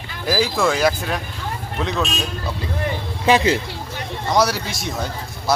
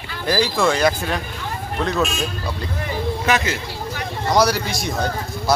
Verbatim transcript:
এই তো অ্যাক্সিডেন্ট, গুলি করছে পাবলিক। কাকে? আমাদের পিসি হয়।